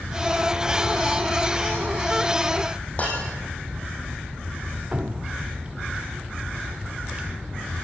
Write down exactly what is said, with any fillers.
(no speech)